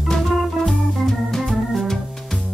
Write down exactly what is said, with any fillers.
(no speech)